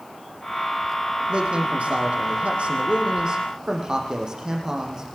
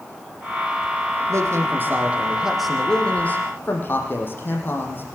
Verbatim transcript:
They came from solitary huts in the wilderness, from populous campons,